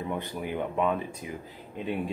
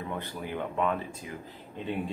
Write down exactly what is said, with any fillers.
emotionally bonded to. It didn't get